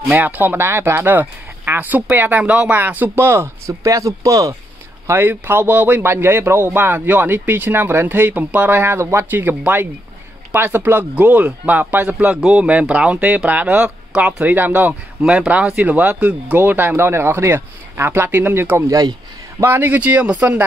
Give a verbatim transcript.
mẹ thom đá bà đơ à super tam đong bà super super super hay power với bạn ghế pro bà do này pi năm và thi bằng per hai là watt chi cái bay bay plug gold bà bay plug gold mẹ brown tê bà đơ cọp thủy tam đong mẹ brown silver cứ gold tam đong này nó không đi à platinum như công vậy bà này cứ chia một sân